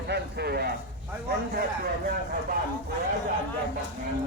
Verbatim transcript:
ท่านตัวท่านแค่ตัวหน้าเข้าบ้านเพื่อการจะบักงาน